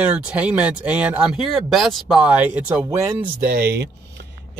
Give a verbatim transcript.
Entertainment, and I'm here at Best Buy. It's a Wednesday,